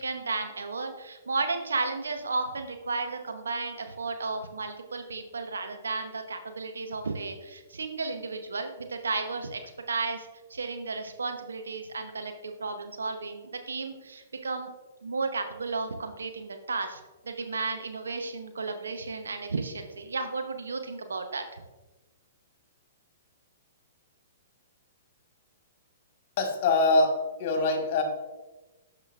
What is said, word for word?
significant than ever. Modern challenges often require the combined effort of multiple people rather than the capabilities of a single individual. With a diverse expertise, sharing the responsibilities, and collective problem solving, the team become more capable of completing the task. The demand innovation, collaboration, and efficiency. Yeah, what would you think about that? Yes, uh, you're right. Uh,